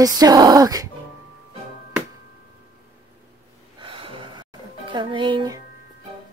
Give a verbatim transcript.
Stuck. Coming.